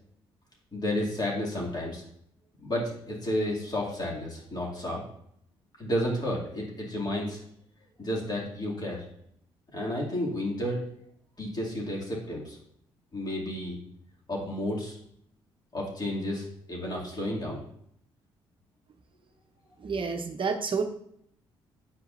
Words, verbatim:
There is sadness sometimes, but it's a soft sadness, not sharp. It doesn't hurt, it, it reminds just that you care. And I think winter teaches you the acceptance, maybe of moods, of changes, even of slowing down. Yes, that's so